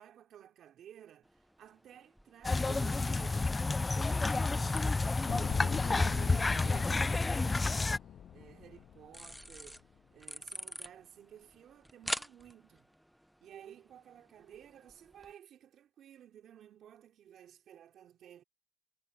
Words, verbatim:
vai com aquela cadeira até entrar. É, Harry Potter, é, são lugares assim que a fila demora muito. E aí com aquela cadeira você vai, fica tranquilo, entendeu? Não importa que vai esperar tanto tempo.